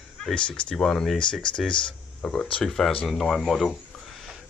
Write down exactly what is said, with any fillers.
E sixty-one and the E sixties. I've got a two thousand nine model